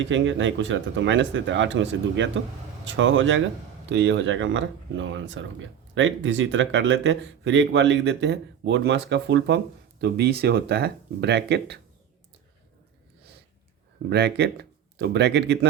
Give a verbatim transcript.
लिखेंगे, नहीं कुछ रहता तो माइनस देते, आठ में से दो गया तो छः हो जाएगा, तो ये हो जाएगा हमारा नौ आंसर हो गया, राइट। इसी तरह कर लेते हैं, फिर एक बार लिख देते हैं बोर्ड मास का फुल फॉर्म। तो बी से होता है ब्रैकेट, ब्रैकेट तो ब्रैकेट कितना